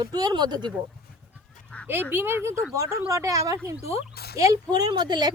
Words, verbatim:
Two এর মধ্যে দিব। এই বিমের কিন্তু বটম রডে আবার কিন্তু এল ফোর এর মধ্যে লেখা